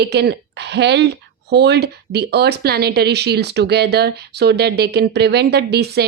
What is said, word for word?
they can held hold the Earth's planetary shields together so that they can prevent the descent